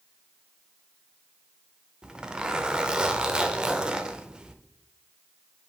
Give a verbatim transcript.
(no speech)